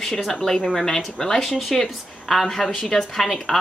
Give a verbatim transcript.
She doesn't believe in romantic relationships. Um, however, she does panic